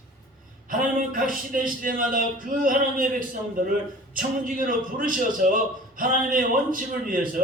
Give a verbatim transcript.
하나님은 각 시대시대마다 그 하나님의 백성들을 청지기로 부르셔서 하나님의 원칙을 위해서